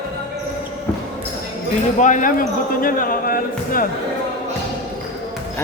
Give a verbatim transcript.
Hindi nyo ba alam yung buto niya nakakalas na?